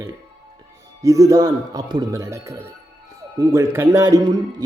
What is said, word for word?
இதுதான் அப்பொழுது நடக்கிறது. உங்கள் கண்ணாடி முன்